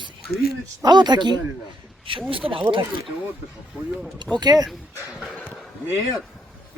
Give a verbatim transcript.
ভালো থাকি, সমস্ত ভালো থাকি। ওকে।